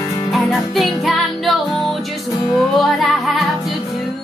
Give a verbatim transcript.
And I think I know just what I have to do.